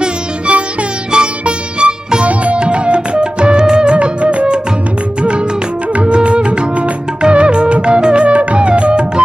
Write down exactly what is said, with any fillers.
(no speech)